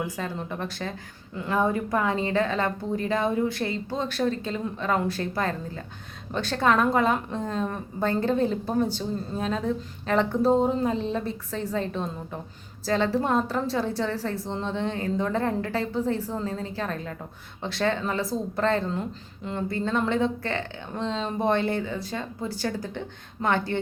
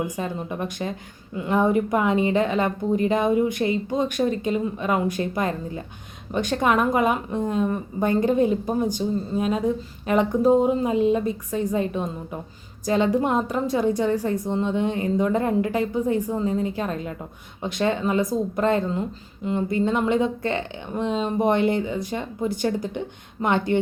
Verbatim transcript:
Balls ആയിരുന്നു കേട്ടോ. പക്ഷേ ആ ഒരു പാനിയുടെ അല്ല പൂരിയുടെ ആ ഒരു ഷേപ്പ് പക്ഷെ ഒരിക്കലും റൗണ്ട് ഷേപ്പ് ആയിരുന്നില്ല. പക്ഷെ കാണാൻ കൊള്ളാം, ഭയങ്കര വലിപ്പം വെച്ചു. ഞാനത് ഇളക്കും തോറും നല്ല ബിഗ് സൈസായിട്ട് വന്നു കേട്ടോ. ചിലത് മാത്രം ചെറിയ ചെറിയ സൈസ് വന്നു. അത് എന്തുകൊണ്ടാണ് രണ്ട് ടൈപ്പ് സൈസ് വന്നതെന്ന് എനിക്കറിയില്ല കേട്ടോ. പക്ഷേ നല്ല സൂപ്പറായിരുന്നു. പിന്നെ നമ്മളിതൊക്കെ ബോയിൽ ചെയ്ത് വെച്ചാൽ പൊരിച്ചെടുത്തിട്ട് മാറ്റി